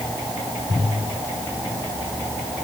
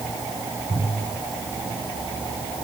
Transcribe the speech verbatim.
(no speech)